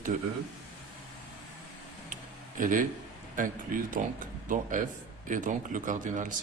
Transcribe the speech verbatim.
de E, elle est incluse donc dans F, et donc le cardinal c'est